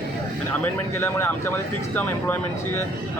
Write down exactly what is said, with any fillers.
आणि अमेंडमेंट केल्यामुळे आमच्यामध्ये फिक्स टर्म एम्प्लॉयमेंटची